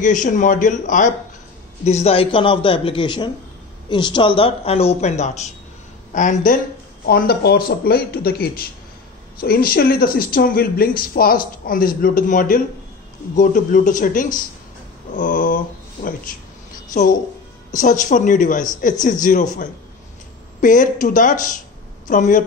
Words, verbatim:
application module app. This is the icon of the application. Install that and open that, and then on the power supply to the kit. So initially the system will blink fast on this Bluetooth module. Go to Bluetooth settings, uh, right. So search for new device H six zero five. Pair to that from your